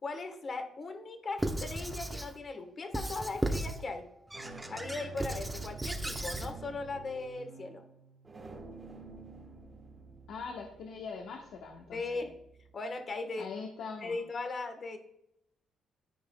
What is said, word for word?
¿Cuál es la única estrella que no tiene luz? Piensa en todas las estrellas que hay. Habida y por haber, de cualquier tipo, no solo las del cielo. Ah, la estrella de mar será. Entonces. Sí. Bueno, que ahí te, ahí te di toda la... Te,